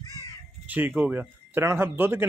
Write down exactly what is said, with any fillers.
ठीक हो गया। तो राणा साहब दुध